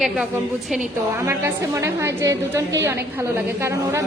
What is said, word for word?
একরকম বুঝে নিত। আমার কাছে মনে হয় যে দুজনকেই অনেক ভালো লাগে, কারণ ওরা